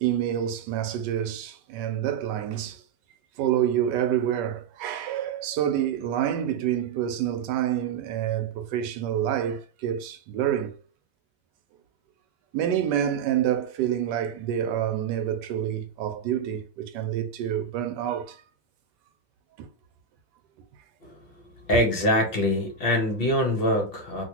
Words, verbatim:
emails, messages, and deadlines follow you everywhere. So the line between personal time and professional life keeps blurring. Many men end up feeling like they are never truly off duty, which can lead to burnout. Exactly. And beyond work, uh,